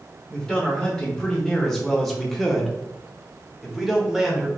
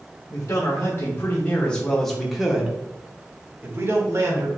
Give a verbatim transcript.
We've done our hunting pretty near as well as we could. If we don't land